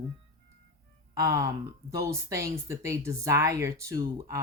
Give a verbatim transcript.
um, those things that they desire to um,